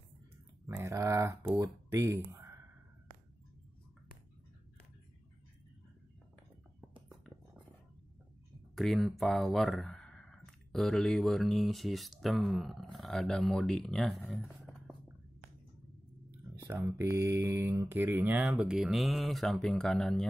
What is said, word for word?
merah putih. Green power, early warning system, ada modinya ya. Samping kirinya begini, samping kanannya